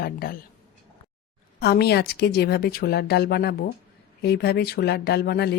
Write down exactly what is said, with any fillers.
ছোলার ডাল। আমি আজকে যেভাবে ছোলার ডাল বানাবো এইভাবে ছোলার ডাল বানালে